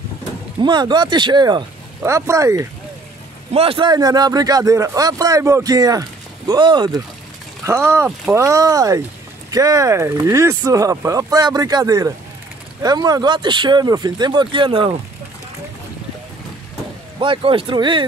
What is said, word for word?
Mangote cheio, ó. Olha pra aí. Mostra aí, né? Não é uma brincadeira. Olha pra aí, Boquinha. Gordo. Rapaz. Que isso, rapaz. Olha pra aí a brincadeira. É mangote cheio, meu filho. Não tem boquinha, não. Vai construir.